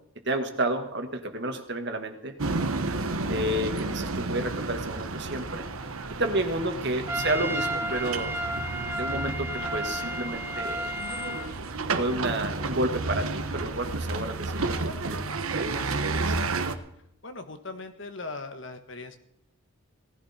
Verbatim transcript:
que te ha gustado, ahorita el que primero se te venga a la mente, eh, que dices tú voy a recordar este momento siempre, y también uno que sea lo mismo, pero de un momento que pues simplemente fue una, un golpe para ti, pero igual pues ahora te sientes bien. Bueno, justamente la, las experiencias